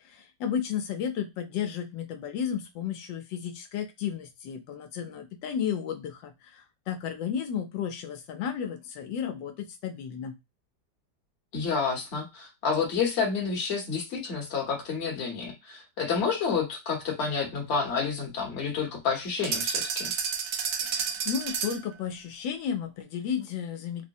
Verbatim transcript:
Обычно советуют поддерживать метаболизм с помощью физической активности, полноценного питания и отдыха. Так организму проще восстанавливаться и работать стабильно. Ясно. А вот если обмен веществ действительно стал как-то медленнее, это можно вот как-то понять, ну, по анализам там, или только по ощущениям все-таки? Ну, только по ощущениям определить э, замедление